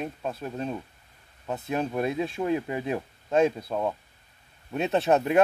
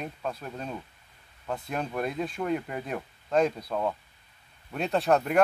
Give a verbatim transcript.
Passou aí fazendo, passeando por aí, deixou aí, perdeu. Tá aí, pessoal, ó. Bonito achado, obrigado.